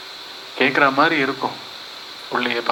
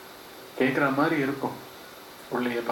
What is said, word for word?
கேட்குற மாதிரி இருக்கும் உள்ளே